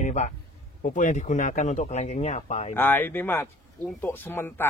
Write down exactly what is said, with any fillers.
Ini Pak, pupuk yang digunakan untuk kelengkengnya apa ini? Nah ini Mas, untuk sementara